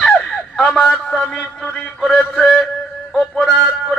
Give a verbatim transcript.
আমার স্বামী চুরি করেছে, অপরাধ করে